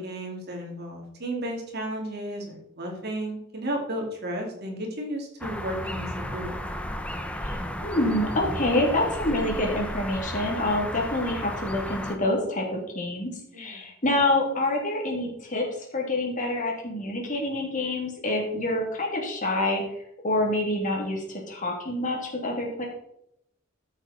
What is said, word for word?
Games that involve team based challenges or bluffing can help build trust and get you used to working as a group. Hmm, okay, that's some really good information. I'll definitely have to look into those type of games. Now, are there any tips for getting better at communicating in games if you're kind of shy or maybe not used to talking much with other players?